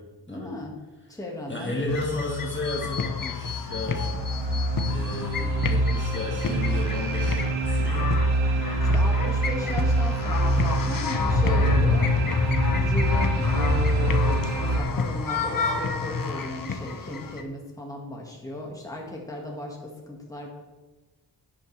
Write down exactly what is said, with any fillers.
Değil mi? Çevrenden. Ya elliden sonrasını sayarsan altmış yaş, yetmiş yaş, yirmi on beş yaş. İşte altmış beş yaştan sonra şey oluyor. Vücudun kemik erimesi falan başlıyor. İşte erkeklerde başka sıkıntılar